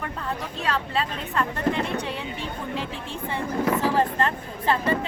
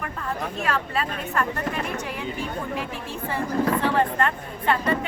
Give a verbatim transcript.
आपण पाहतो की आपल्याकडे सातत्याने जयंती पुण्यतिथी सण उत्सव असतात. सातत्याने